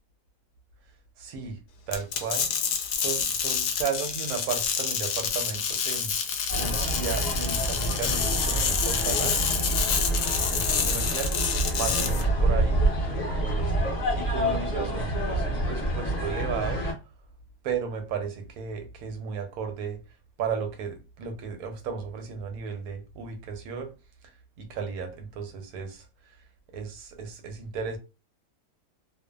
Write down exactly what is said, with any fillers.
Sí, tal cual. Son, son casas y una parte también de apartamentos en una ciudad en San Portalar. Imagínate, más o menos por ahí. Y como dices, es un presupuesto elevado, pero me parece que, que es muy acorde para lo que, lo que estamos ofreciendo a nivel de ubicación y calidad. Entonces es, es, es, es interesante.